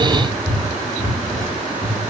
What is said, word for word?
(no speech)